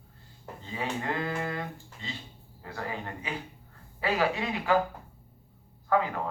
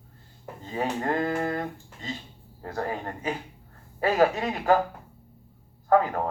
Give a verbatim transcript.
이에이는 이. 그래서 A는 일. A가 일이니까 삼이 나와요.